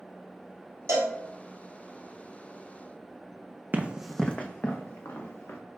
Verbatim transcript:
(no speech)